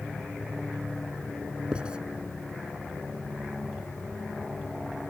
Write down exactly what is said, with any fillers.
(no speech)